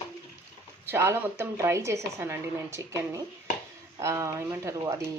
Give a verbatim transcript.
చాలా మొత్తం డ్రై చేసేసానండి నేను చికెన్ని. ఏమంటారు అది